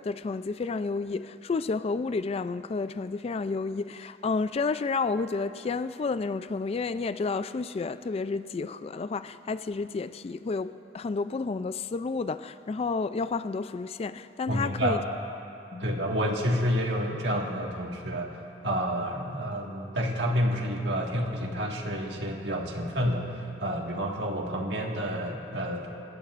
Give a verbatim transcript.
的成绩非常优异，数学和物理这两门课的成绩非常优异，嗯，真的是让我会觉得天赋的那种程度。因为你也知道，数学特别是几何的话，它其实解题会有很多不同的思路的，然后要画很多辅助线，但它可以。对的，我其实也有这样子的同学，呃呃，但是他并不是一个天赋型，他是一些比较勤奋的，呃，比方说我旁边的呃。